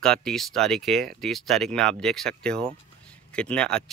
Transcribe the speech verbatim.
का तीस तारीख है। तीस तारीख में आप देख सकते हो कितने अच्छे